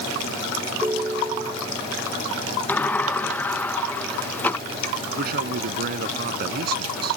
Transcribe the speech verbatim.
Wish I knew the brand of hop that he smokes.